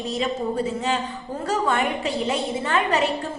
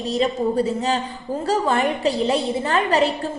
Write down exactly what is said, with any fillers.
தீரப்போகுதுங்க. உங்க வாழ்க்கையில இது நாள் வரைக்கும்